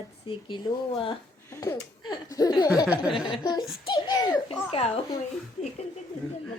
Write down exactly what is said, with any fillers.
Si Kilua. Ikaw, may sticker ka dyan.